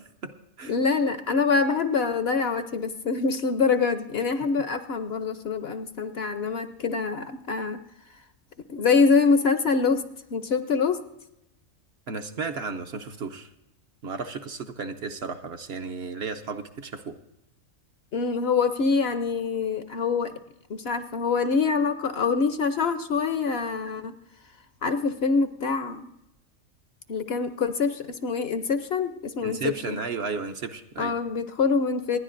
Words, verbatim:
لا لا، انا ب- بحب اضيع وقتي بس مش للدرجه دي يعني. احب افهم برضه عشان ابقى مستمتعه، انما كده ابقى زي زي مسلسل لوست. انت شفت لوست؟ انا سمعت عنه بس ما شفتوش. ما اعرفش قصته كانت ايه الصراحه، بس يعني ليا اصحابي كتير شافوه. امم هو في يعني، هو مش عارفه هو ليه علاقه او ليه شبه شويه. عارف الفيلم بتاع اللي كان كونسبشن، اسمه ايه؟ انسبشن، اسمه انسبشن. انسبشن، ايوه ايوه انسبشن اه، ايوه. بيدخلوا من فين